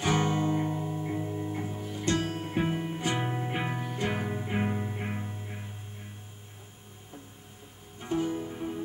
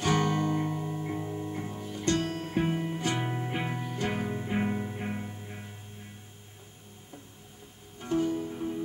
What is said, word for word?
(no speech)